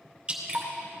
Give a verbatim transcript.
(no speech)